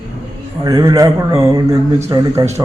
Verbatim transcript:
ఏమి లేకుండా నిర్మించడానికి కష్టం.